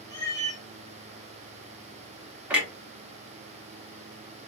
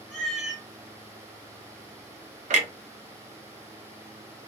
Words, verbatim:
(no speech)